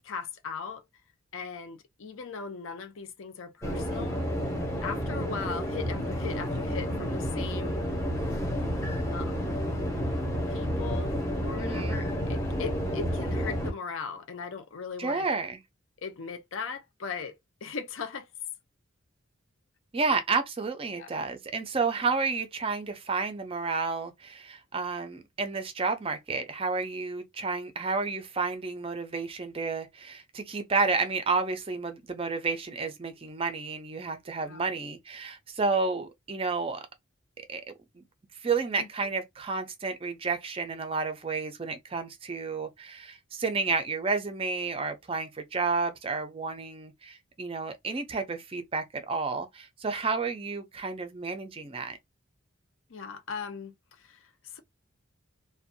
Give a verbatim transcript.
cast out, and even though none of these things are personal, after a while, hit after hit after hit from the same um, people or whatever, it, it, it can hurt the morale, and I don't really want Sure. to admit that, but it does. Yeah, absolutely it Yeah. does. And so how are you trying to find the morale um in this job market? How are you trying how are you finding motivation to to keep at it? I mean, obviously mo the motivation is making money and you have to have Yeah. money. So, you know, eh, feeling that kind of constant rejection in a lot of ways when it comes to sending out your resume or applying for jobs or wanting, you know, any type of feedback at all. So how are you kind of managing that? Yeah. Um,